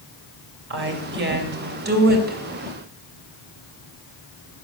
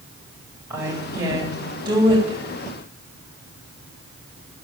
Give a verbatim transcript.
I can do it